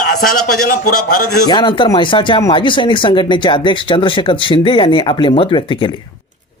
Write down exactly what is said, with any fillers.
असायला पाहिजे ना पुरा भारत देश। यानंतर म्हैसाळच्या माजी सैनिक संघटनेचे अध्यक्ष चंद्रशेखर शिंदे यांनी आपले मत व्यक्त केले।